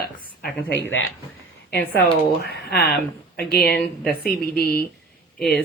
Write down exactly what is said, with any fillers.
bucks. I can tell you that. And so, um, again, the C B D is